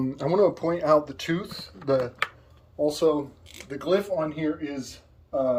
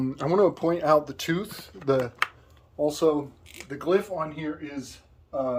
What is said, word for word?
I want to point out the tooth. The also the glyph on here is uh,